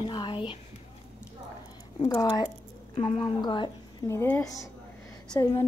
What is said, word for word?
And I got, my mom got me this. So